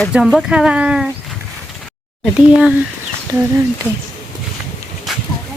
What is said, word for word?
Jumbo ખાવા.